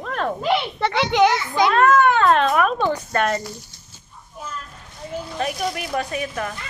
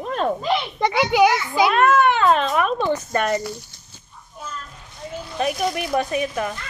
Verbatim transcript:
Wow. Look at this. Wow, almost done. Yeah. So, ikaw, babe, sa'yo to.